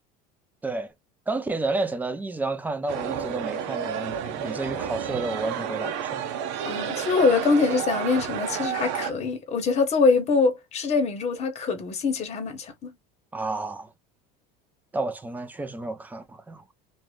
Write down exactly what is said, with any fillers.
对，钢铁人炼成的一直要看，但我一直都没看完，以至于考试的时候我完全回答不出来。其实我觉得《钢铁之侠炼成的其实还可以，我觉得它作为一部世界名著，它可读性其实还蛮强的。啊，但我从来确实没有看过。